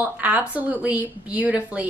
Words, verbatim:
absolutely beautifully.